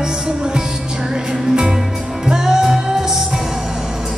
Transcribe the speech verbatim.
So much time.